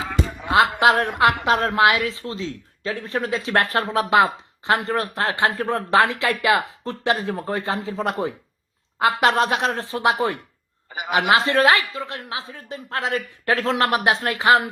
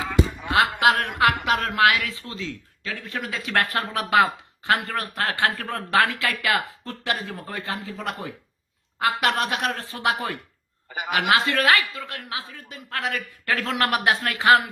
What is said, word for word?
আক্তারের আক্তারের মায়ের সুদি টেলিভিশনে দেখছি ব্যবসার পড়ার বাপ খানকির খানকির পড়ার দানি কাইটা কুত্তারে দিব কই খানকির পড়া কই আক্তার রাজাকারের শ্রোতা কই আর নাসির তোর নাসিরুদ্দিন পাড়ারের টেলিফোন নাম্বার দেশ নাই খান